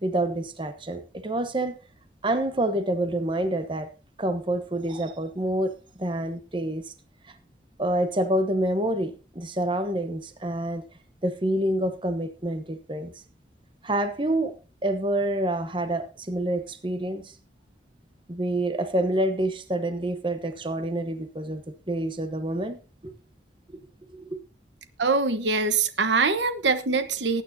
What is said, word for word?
without distraction. It was an unforgettable reminder that comfort food is about more than taste. Uh, it's about the memory, the surroundings, and the feeling of commitment it brings. Have you ever uh, had a similar experience where a familiar dish suddenly felt extraordinary because of the place or the moment? Oh, yes, I have definitely